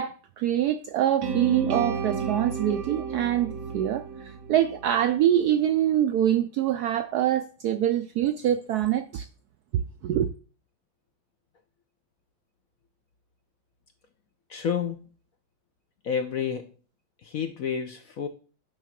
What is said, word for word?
creates a feeling of responsibility and fear. Like, are we even going to have a stable future planet? True, every heat waves